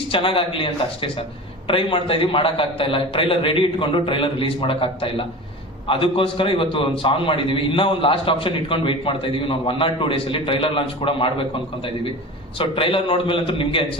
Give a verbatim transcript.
ಚೆನ್ನಾಗಾಗ್ಲಿ ಅಂತ ಅಷ್ಟೇ sir. Try ಮಾಡ್ತಾ ಇದೀವಿ, ಮಾಡಕ್ ಆಗ್ತಾ ಇಲ್ಲ. ಟ್ರೈಲರ್ ರೆಡಿ ಇಟ್ಕೊಂಡು ಟ್ರೈಲರ್ ರಿಲೀಸ್ ಮಾಡಕ್ ಆಗ್ತಾ ಇಲ್ಲ. ಅದಕ್ಕೋಸ್ಕರ ಇವತ್ತು ಒಂದು ಸಾಂಗ್ ಮಾಡಿದೀವಿ. ಇನ್ನೂ ಒಂದು ಲಾಸ್ಟ್ ಆಪ್ಷನ್ ಇಟ್ಕೊಂಡು ವೇಟ್ ಮಾಡ್ತಾ ಇದೀವಿ. ನಾವು ಒನ್ ಆರ್ ಟೂ ಡೇಸ್ ಅಲ್ಲಿ ಟ್ರೈಲರ್ ಲಾಂಚ್ ಕೂಡ ಮಾಡ್ಬೇಕು ಅನ್ಕೊಂತಾ ಇದೀವಿ. ಸೊ ಟ್ರೈಲರ್ ನೋಡಿದ್ಮೇಲೆ ಅಂತೂ ನಿಮ್ಗೆ ಅನ್ಸುತ್ತೆ